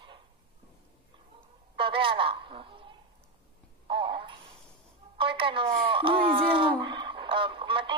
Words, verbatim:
Tatiana. Oo. Hoy ka no. Oh, uh,